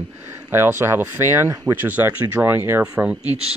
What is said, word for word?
I also have a fan, which is actually drawing air from each